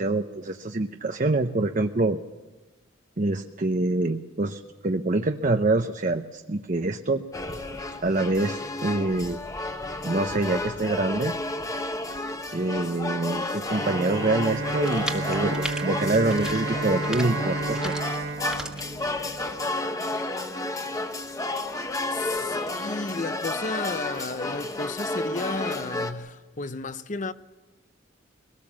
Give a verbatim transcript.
pues, estas implicaciones, por ejemplo, este, pues que lo publiquen en las redes sociales y que esto a la vez, eh, no sé, ya que esté grande, eh, sus compañeros vean esto y pues, de generar algún tipo de público. Y la cosa, la cosa sería, pues más que nada,